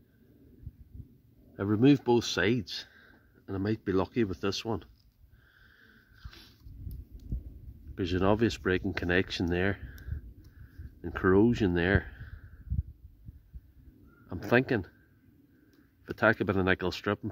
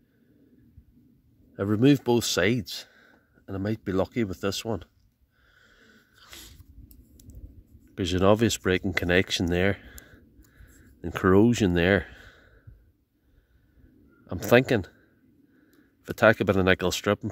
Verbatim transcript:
I removed both sides, and I might be lucky with this one. There's an obvious breaking connection there and corrosion there. I'm thinking if I tack a bit of nickel strip and